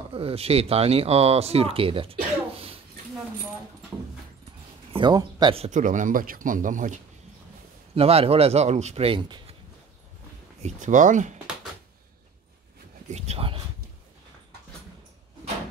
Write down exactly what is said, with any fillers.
sétálni a szürkédet. Jó, nem baj. Jó, persze, tudom, nem baj, csak mondom, hogy... Na várj, hol ez a alusprénk? Itt van. Itt van.